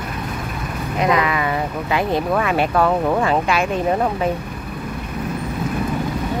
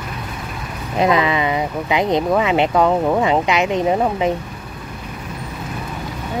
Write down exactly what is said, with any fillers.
Đây là cuộc trải nghiệm của hai mẹ con, rủ thằng trai đi nữa nó không đi.